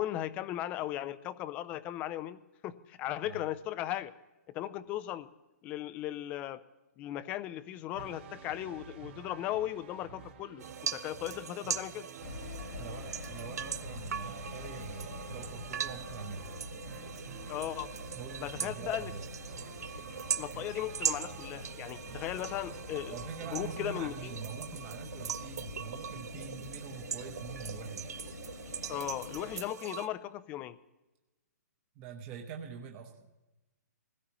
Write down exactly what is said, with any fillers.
الكون هيكمل معانا، او يعني الكوكب الارض هيكمل معانا يومين. على فكره انا نسيت لك على حاجه، انت ممكن توصل لل... لل... للمكان اللي فيه زرار اللي هتتك عليه وتضرب نووي وتدمر الكوكب كله. انت طريقه الخطيئه تقدر تعمل كده. لو انا مثلا اه ما تخيل بقى ان الطاقيه دي ممكن تبقى مع الناس كلها. يعني تخيل مثلا جروب كده من ممكن مع ناس كويسين، ممكن في منهم كويس ومنهم وحش. اه الوحش ده ممكن يدمر الكوكب في يومين. ده مش هيكمل يومين اصلا.